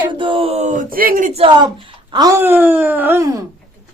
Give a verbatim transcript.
শুধু চিংড়ি চপ।